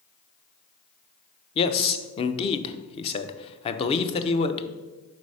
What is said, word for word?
"Yes, indeed," he said, "I believe that he would."